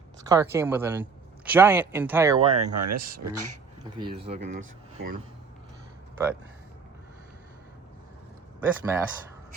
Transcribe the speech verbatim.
This car came with a giant entire wiring harness, which mm-hmm. if you just look in this corner. But this mess.